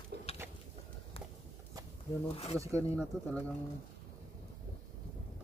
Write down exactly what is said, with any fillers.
Yun, kasi kanina to talagang